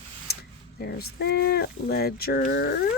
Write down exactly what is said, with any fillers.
There's that ledger.